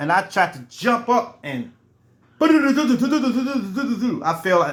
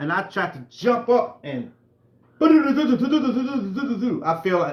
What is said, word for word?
and I tried to jump up and I fell